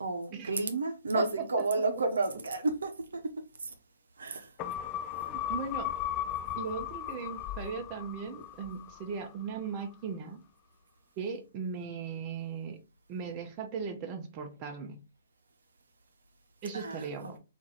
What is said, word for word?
o clima, no sé cómo lo conozcan. Bueno, lo otro que dibujaría también sería una máquina que me, me deja teletransportarme. Eso estaría bueno.